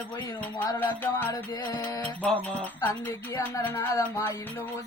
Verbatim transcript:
పోయి నువ్వు మారులగ్గ మాడితే అందుకే అన్నారు నాదమ్మా ఇల్లు